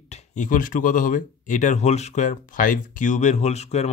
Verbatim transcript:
equals to কত হবে, এটার হোল স্কোয়ার ফাইভ কিউবের হোল স্কোয়ার